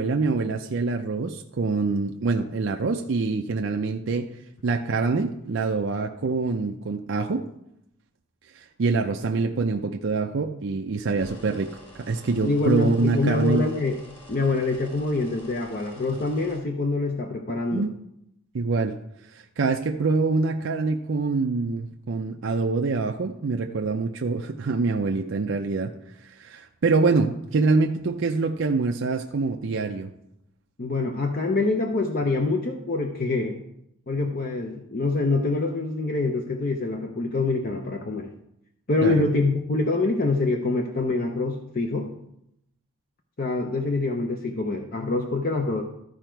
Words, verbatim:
abuela, mi abuela hacía el arroz con, bueno, el arroz y generalmente la carne la adobaba con, con ajo y el arroz también le ponía un poquito de ajo y, y sabía súper rico. Es que yo Igual mi, probo una igual mi carne, abuela que mi abuela le echa como dientes de agua al arroz también, así cuando lo está preparando. igual. Cada vez que pruebo una carne con, con adobo de ajo, me recuerda mucho a mi abuelita en realidad. Pero bueno, generalmente tú, ¿qué es lo que almuerzas como diario? Bueno, acá en Bélgica pues varía mucho porque, porque pues, no sé, no tengo los mismos ingredientes que tú dices en la República Dominicana para comer. Pero mi Claro. rutina en República Dominicana sería comer también arroz fijo. O sea, definitivamente sí comer arroz porque el arroz